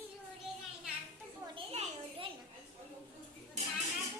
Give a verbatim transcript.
ভিডিওটা নাম তো বলে যায় ওই জন্য